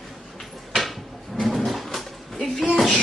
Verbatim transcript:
If you